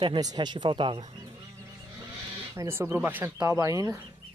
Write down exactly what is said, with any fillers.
terminar esse resto que faltava. Ainda sobrou bastante tábua ainda.